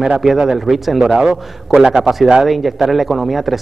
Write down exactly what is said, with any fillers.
primera piedra del R I T S en Dorado, con la capacidad de inyectar en la economía